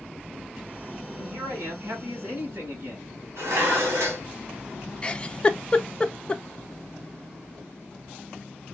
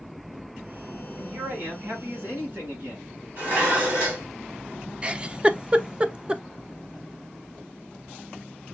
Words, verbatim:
Here I am, happy as anything again.